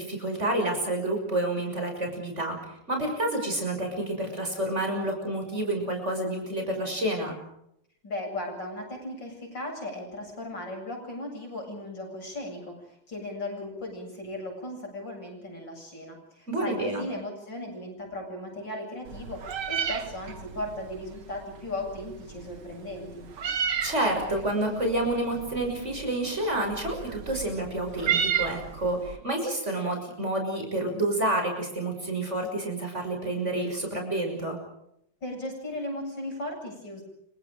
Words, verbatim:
difficoltà rilassa il gruppo e aumenta la creatività, ma per caso ci sono tecniche per trasformare un blocco emotivo in qualcosa di utile per la scena? Beh, guarda, una tecnica efficace è trasformare il blocco emotivo in un gioco scenico, chiedendo al gruppo di inserirlo consapevolmente nella scena. Buona Sai, così idea. l'emozione diventa proprio materiale creativo e spesso anzi porta a dei risultati più autentici e sorprendenti. Certo, quando accogliamo un'emozione difficile in scena, diciamo che tutto sembra più autentico, ecco. Ma esistono moti- modi per dosare queste emozioni forti senza farle prendere il sopravvento? Per gestire le emozioni forti si us-